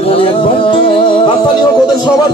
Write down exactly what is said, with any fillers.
হাততালি হোক ওদের সবার।